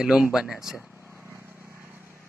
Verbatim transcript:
માલુમ બને છે.